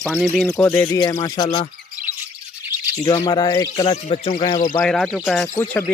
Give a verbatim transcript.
पानी भी इनको दे दिया है माशाल्लाह। जो हमारा एक क्लच बच्चों का है वो बाहर आ चुका है, कुछ अभी